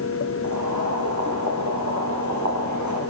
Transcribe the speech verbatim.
(no speech)